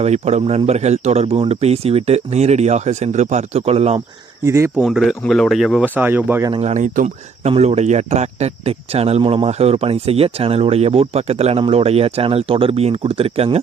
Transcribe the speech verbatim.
தேவைப்படும் நண்பர்கள் தொடர்பு கொண்டு பேசிவிட்டு நேரடியாக சென்று பார்த்து கொள்ளலாம். இதே போன்று உங்களுடைய விவசாய உபகரணங்கள் அனைத்தும் நம்மளுடைய டிராக்டர் டெக் சேனல் மூலமாக விற்பனை செய்ய சேனலுடைய போர்ட் பக்கத்தில் நம்மளுடைய சேனல் தொடர்பு எண் கொடுத்துருக்காங்க.